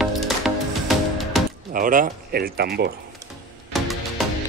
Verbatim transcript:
Ahora el tambor.